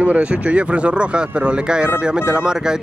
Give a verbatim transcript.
Número dieciocho, Jefferson Rojas, pero le cae rápidamente la marca de